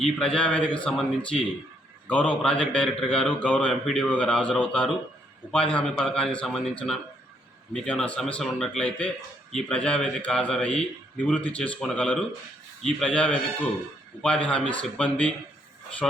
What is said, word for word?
ఈ ప్రజావేదికకు సంబంధించి గౌరవ ప్రాజెక్ట్ డైరెక్టర్ గారు, గౌరవ ఎంపీడీఓ గారు హాజరవుతారు. ఉపాధి హామీ పథకానికి సంబంధించిన మీకేమైనా సమస్యలు ఉన్నట్లయితే ఈ ప్రజావేదిక హాజరయ్యి నివృత్తి చేసుకోగలరు. ఈ ప్రజావేదికకు ఉపాధి హామీ సిబ్బంది